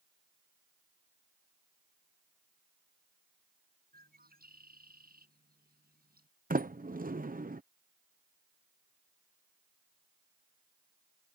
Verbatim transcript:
(no speech)